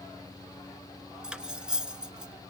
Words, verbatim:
(no speech)